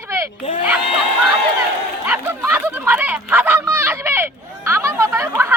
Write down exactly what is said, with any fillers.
আসবে, একজন মা যদি একজন মা যদি মারে হাজার মা আসবে। আমার মতো